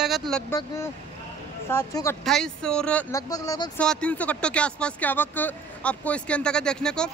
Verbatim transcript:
तो लगभग सात सौ अट्ठाईस और लगभग लगभग सवा तीन सौ कट्टों के आसपास की आवक आपको इसके अंतर्गत देखने को